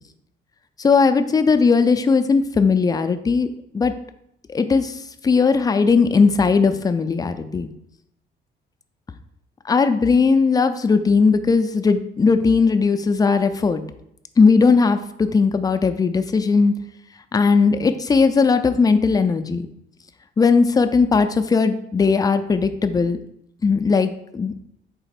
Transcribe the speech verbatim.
So I would say the real issue isn't familiarity, but it is fear hiding inside of familiarity. Our brain loves routine because ri- routine reduces our effort. We don't have to think about every decision, and it saves a lot of mental energy. When certain parts of your day are predictable, like